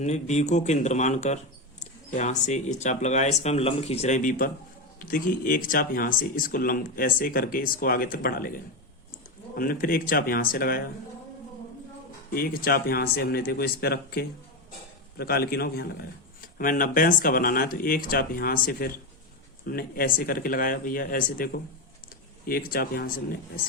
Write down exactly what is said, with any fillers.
हमने बी को केंद्र मानकर यहाँ से ये चाप लगाया, इस पर हम लंब खींच रहे हैं बी पर। देखिए एक चाप यहाँ से इसको लंब ऐसे करके इसको आगे तक बढ़ा ले गए हमने। फिर एक चाप यहाँ से लगाया, एक चाप यहाँ से हमने देखो इस पर रख के प्रकाल की नोक यहाँ लगाया। हमें नब्बे अंश का बनाना है तो एक चाप यहाँ से फिर हमने ऐसे करके लगाया भैया, ऐसे देखो एक चाप यहाँ से हमने ऐसे